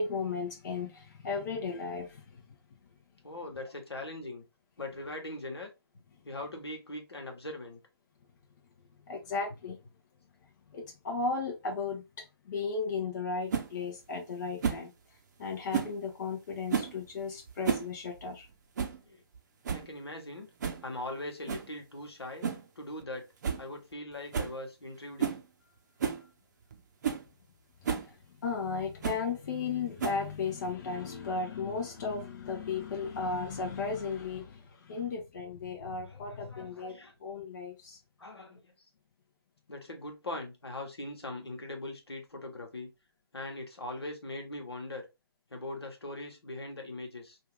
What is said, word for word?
moments in everyday life. Oh, that's a challenging but rewarding genre. You have to be quick and observant. Exactly. It's all about being in the right place at the right time and having the confidence to just press the shutter. I can imagine. I'm always a little too shy to do that. I would feel like I was intruding. Uh, it can feel that way sometimes, but most of the people are surprisingly indifferent. They are caught up in their own lives. That's a good point. I have seen some incredible street photography, and it's always made me wonder about the stories behind the images.